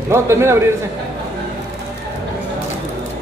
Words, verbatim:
No, termina de abrirse.